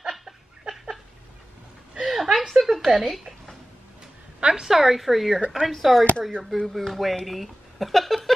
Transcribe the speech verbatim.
I'm sympathetic. I'm sorry for your I'm sorry for your boo-boo, Wadey.